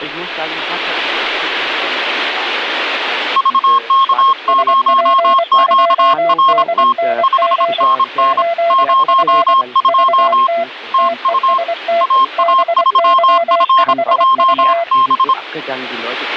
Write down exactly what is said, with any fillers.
Ich muss sagen, ich hatte und äh, ich war das für einen Moment und ich war in Hannover und äh, ich war sehr, sehr aufgeregt, weil ich wusste gar nicht, wie siebentausend Leute in die Augen ankommen würden. Und ich kam raus und die, ja, die sind so abgegangen, die Leute